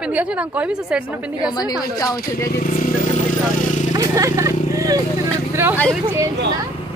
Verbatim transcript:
पिंधि अछि त कहबी से सेट न पिंधि के मने चाहू छै जे सुंदर रुद्र आज चेंज ना